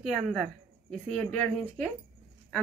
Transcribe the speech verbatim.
के अंदर, जैसे ये डेढ़ इंच के